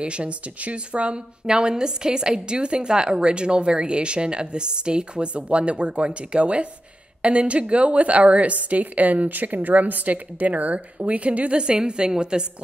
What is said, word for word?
to choose from. Now, in this case, I do think that original variation of the steak was the one that we're going to go with. And then to go with our steak and chicken drumstick dinner, we can do the same thing with this